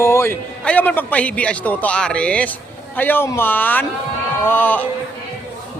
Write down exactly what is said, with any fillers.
Oy, ayaw man magpahibi as Toto Ares. Ayaw man. Oh.